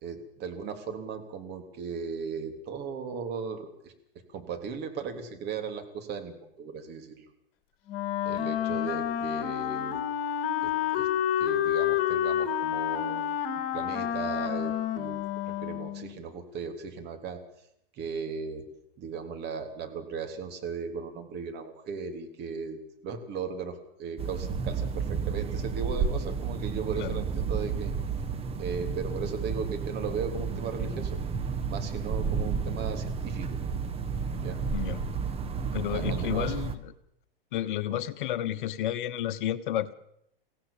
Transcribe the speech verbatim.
eh, de alguna forma como que todo es, es compatible para que se crearan las cosas en el mundo, por así decirlo. El hecho de que, es- es- eh, digamos, tengamos como un planeta, eh, respiremos oxígeno justo y oxígeno acá, que, digamos, la, la procreación se dé con un hombre y una mujer y que los, los órganos eh, caus- calzan perfectamente, ese tipo de cosas, como que yo por eso lo Claro. entiendo de que, eh, pero por eso te digo que yo no lo veo como un tema religioso, más sino como un tema científico, ¿ya? Ya. Pero A- i- Algo igual, más. lo, lo que pasa es que la religiosidad viene en la siguiente parte.